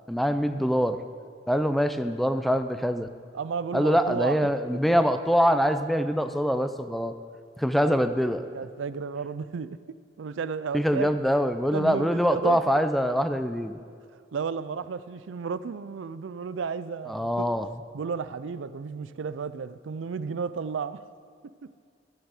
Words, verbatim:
معايا مية دولار. قال له ماشي الدولار مش عارف بكذا. قال له لا ده هي مية مقطوعه انا عايز مية جديده قصادها بس وخلاص مش عايز ابدلها. فاكر برضه دي مش انا دي كانت جامده قوي. بيقول له لا بيقول له دي مقطوعه فعايزه واحده جديده. لا ولا لما راح له عشان يشيل مراته بيقول له دي عايزه اه بيقول له انا حبيبك مفيش مشكله في وقت ثمانمية جنيه طلعها.